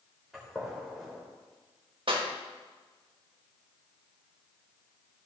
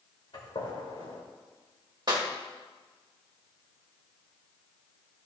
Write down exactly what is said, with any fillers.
(no speech)